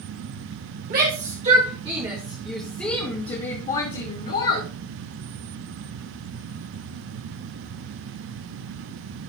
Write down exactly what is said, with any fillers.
Mister Penis, you seem to be pointing north.